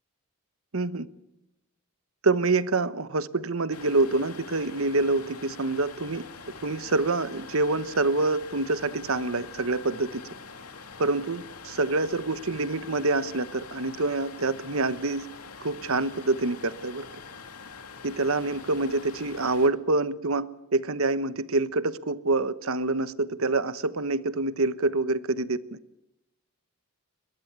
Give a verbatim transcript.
हं, हं. तर मी एका हॉस्पिटलमध्ये गेलो होतो ना, तिथं लिहिलेलं होतं, की समजा तुम्ही तुम्ही सर्व जेवण सर्व तुमच्यासाठी चांगलं आहे, सगळ्या पद्धतीचं. परंतु सगळ्या जर गोष्टी लिमिटमध्ये असल्या तर आणि तो त्या तुम्ही अगदी खूप छान पद्धतीने करताय बरं का. की त्याला नेमकं म्हणजे त्याची आवड पण किंवा एखादी आई म्हणते तेलकटच खूप अ, चांगलं नसतं, तर त्याला असं पण नाही की तुम्ही तेलकट वगैरे कधी देत नाही.